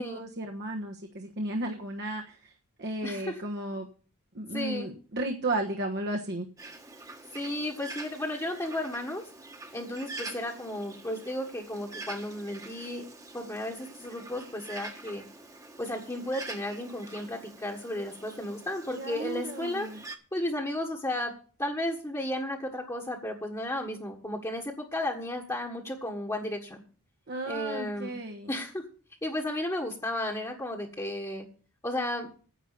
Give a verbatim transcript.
Sí, y hermanos y que si tenían alguna eh, como sí, mm, ritual, digámoslo así. sí, pues fíjate, bueno, yo no tengo hermanos, entonces pues era como, pues digo que como que cuando me metí por primera vez a estos grupos, pues era que pues al fin pude tener alguien con quien platicar sobre las cosas que me gustaban, porque en la escuela, Claro. pues mis amigos, o sea, tal vez veían una que otra cosa, pero pues no era lo mismo, como que en esa época las niñas estaban mucho con One Direction. Ah, Em, ok. y pues a mí no me gustaban, era como de que, o sea,